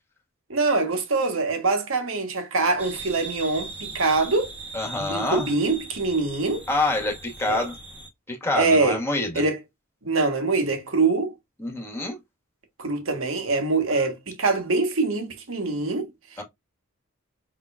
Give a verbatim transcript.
Não, é gostoso. É basicamente a ca- um filé mignon picado em Aham. cubinho pequenininho. Ah, ele é picado. Picado, não é É, ele moído. é, não, não é moído, é cru, Uhum. cru também. É, mo- é picado bem fininho, pequenininho.